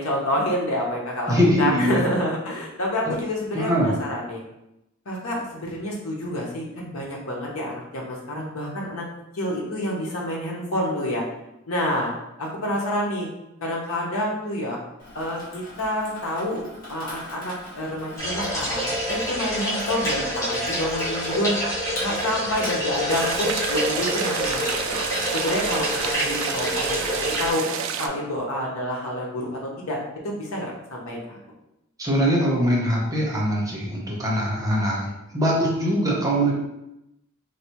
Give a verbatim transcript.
Contohin deh apa yang Kakak lakukan. Tapi aku juga sebenarnya Heeh. penasaran nih, Kakak sebenarnya setuju nggak sih, kan banyak banget ya anak zaman sekarang, bahkan anak kecil itu yang bisa main handphone tuh ya. Nah, aku penasaran nih, kadang-kadang tuh ya, eee, kita tahu, eee, anak-anak, eee, remaja zaman sekarang, ini tuh main handphone dari pagi bangun tidur, nggak sampai begadang pun udah gitu tuh masih main. Sebenarnya kalau Kakak sendiri kalau Kakak sendiri tahu hal itu adalah hal yang buruk atau tidak, itu bisa nggak sampaiin ke aku? Sebenarnya kalau main H P aman sih untuk anak-anak. Bagus juga kalau